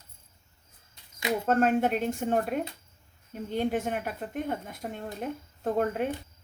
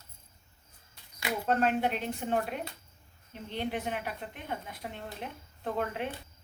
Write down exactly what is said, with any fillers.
So open ಮೈಂಡಿಂದ readings ನೋಡಿರಿ, ನಿಮ್ಗೆ ಏನು ರೆಸನೇಟ್ ಆಗ್ತೈತಿ ಅದನ್ನಷ್ಟು ನೀವು ಇಲ್ಲೇ ತೊಗೊಳ್ರಿ.